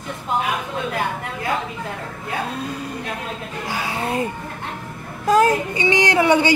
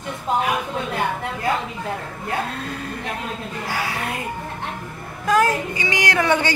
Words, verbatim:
Just follow up with that. That would yep. probably be better. Yep. We definitely can do that. Ay, y mira las gallinas.